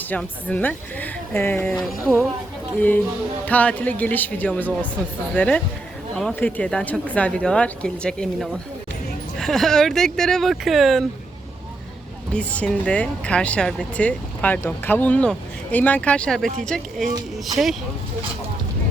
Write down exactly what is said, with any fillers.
sizinle. Ee, bu e, tatile geliş videomuz olsun sizlere. Ama Fethiye'den çok güzel videolar gelecek, emin olun. Ördeklere bakın. Biz şimdi kar şerbeti, pardon kavunlu. Eymen kar şerbeti yiyecek. E, şey